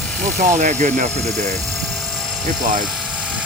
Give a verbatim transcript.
We'll call that good enough for the day. It flies.